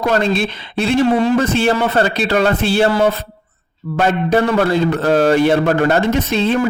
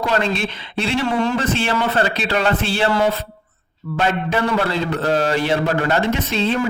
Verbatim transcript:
നോക്കുവാണെങ്കിൽ ഇതിന് മുമ്പ് C M F ഇറക്കിയിട്ടുള്ള C M F bud എന്ന് പറഞ്ഞൊരു ഇയർബഡ് ഉണ്ട്. അതിന്റെ സെയിം